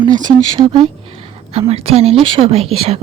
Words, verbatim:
কেমন আছেন সবাই? আমার চ্যানেলে সবাইকে স্বাগত।